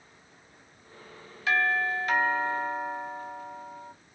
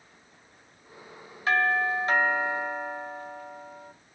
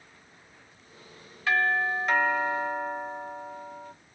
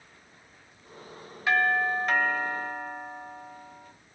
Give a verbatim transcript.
(no speech)